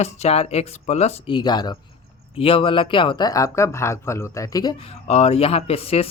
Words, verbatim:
चार x plus ग्यारह, यह वाला क्या होता है आपका भागफल होता है, ठीक है। और यहाँ पे शेष